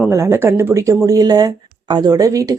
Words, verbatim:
அவங்களால கண்டுபிடிக்க முடியல. அதோட வீட்டுக்கு